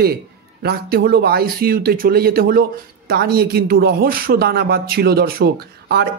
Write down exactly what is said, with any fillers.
রাখতে হলো বা আইসিইউতে চলে যেতে হলো তা নিয়ে কিন্তু রহস্য দানা বাঁধছিল দর্শক। আর